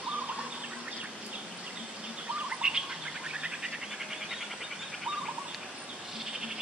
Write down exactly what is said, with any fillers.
(no speech)